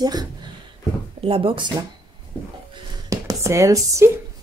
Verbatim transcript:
la box là. Celle-ci.